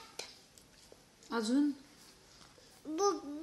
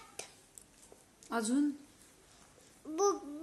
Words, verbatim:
अजून